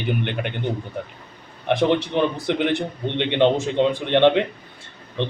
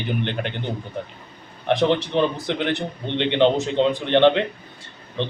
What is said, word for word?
এই জন্য লেখাটা কিন্তু উল্টো থাকে। আশা করছি তোমরা বুঝতে পেরেছো। বুঝলে কিনা অবশ্যই কমেন্টস করে জানাবে।